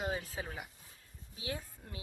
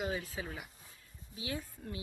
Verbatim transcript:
del celular. diez mil.